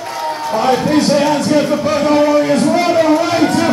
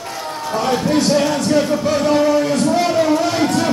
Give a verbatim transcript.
All right, please say hands together for Burger Warriors. What a way to